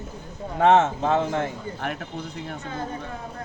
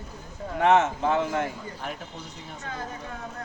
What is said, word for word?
না ভালো নাই, আরেকটা প্রসেসিং আছে।